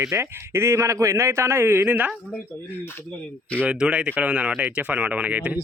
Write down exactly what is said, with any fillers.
అయితే ఇది మనకు ఎన్ని అవుతానో ఈనిందా? ఇక దూడ అయితే ఇక్కడ ఉందన్నమాట, హెచ్ఎఫ్ అనమాట మనకైతే.